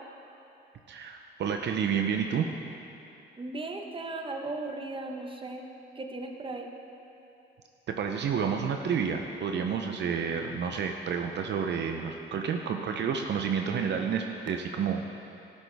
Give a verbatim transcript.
Hola Kelly, bien, bien, ¿y tú? Bien, Esteban, algo aburrida, no sé. ¿Qué tienes por ahí? ¿Te parece si jugamos una trivia? Podríamos hacer, no sé, preguntas sobre no sé, cualquier, cu- cualquier cosa, conocimiento general en es- así como